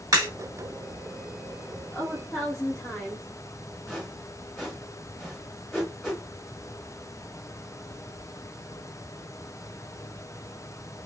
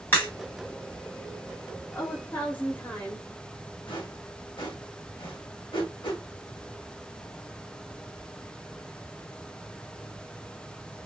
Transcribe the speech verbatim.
Oh, a thousand times.